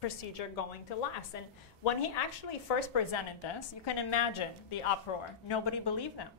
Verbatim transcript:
procedure going to last? And when he actually first presented this, you can imagine the uproar. Nobody believed him.